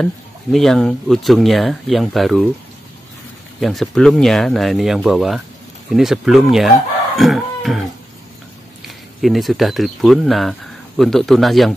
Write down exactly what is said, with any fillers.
Ini yang ujungnya yang baru, yang sebelumnya. Nah ini yang bawah, ini sebelumnya. Ini sudah tribun. Nah untuk tunas yang